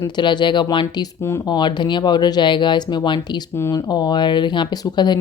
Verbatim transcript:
चला जाएगा one teaspoon और धनिया पाउडर जाएगा इसमें वन टीस्पून और यहाँ पे सूखा धनिया